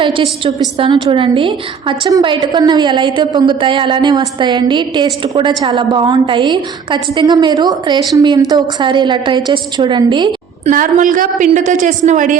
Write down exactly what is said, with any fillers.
చేసి చూపిస్తాను చూడండి. అచ్చం బయట కొన్నవి ఎలా అయితే పొంగుతాయో అలానే వస్తాయండి. టేస్ట్ కూడా చాలా బాగుంటాయి. ఖచ్చితంగా మీరు రేషన్ బియ్యంతో ఒకసారి ఇలా ట్రై చేసి చూడండి. నార్మల్గా పిండితో చేసిన వడియాలు